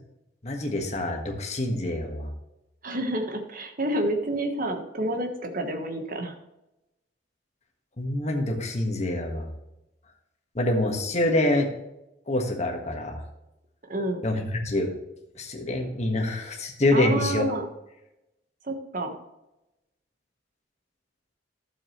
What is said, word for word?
マジでさ、独身税やわ。え、でも別にさ、友達とかでもいいから。ほんまに独身税やわ。まあでも、終電コースがあるから、うん。よんひゃくはちじゅう。終電いいな。終電にしよう。ああ、そっか。